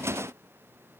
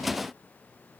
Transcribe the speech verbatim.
(no speech)